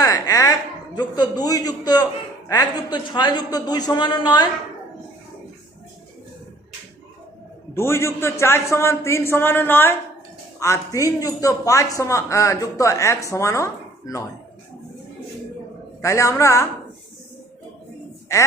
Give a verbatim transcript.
এক যুক্ত দুই যুক্ত এক যুক্ত ছয় যুক্ত দুই সমান নয়, দুই যুক্ত চার সমান তিন সমান নয়, আর তিন যুক্ত পাঁচ সমান যুক্ত এক সমান নয়। তাহলে আমরা